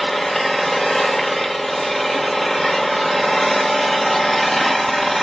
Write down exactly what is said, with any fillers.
(no speech)